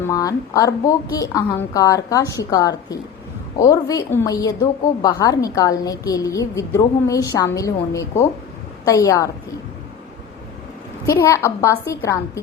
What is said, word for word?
मान अरबों के अहंकार का शिकार थी और वे उमैयदों को बाहर निकालने के लिए विद्रोह में शामिल होने को तैयार थी। फिर है अब्बासी क्रांति